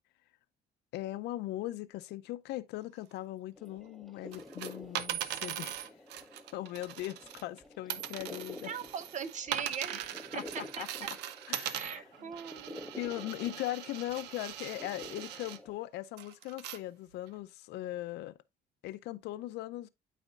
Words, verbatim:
É uma música, assim, que o Caetano cantava muito num L num CD. Oh, meu Deus, quase que eu É um pouco antiga. E o e pior que não, pior que, eh eh, ele cantou essa música eu não sei, é dos anos, hã, ele cantou nos anos